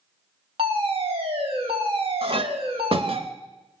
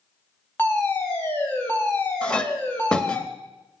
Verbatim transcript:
(no speech)